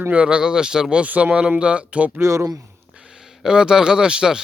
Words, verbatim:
Bilmiyorum arkadaşlar, boş zamanımda topluyorum. Evet arkadaşlar,